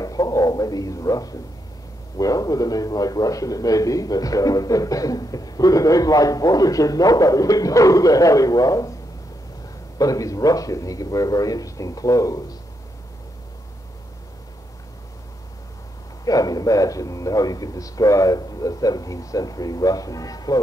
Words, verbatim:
Paul, maybe he's Russian. Well, with a name like Russian, it may be, but, uh, but with a name like Vortiger, nobody would know who the hell he was. But if he's Russian, he could wear very interesting clothes. Yeah, I mean, imagine how you could describe a seventeenth century Russian's clothes.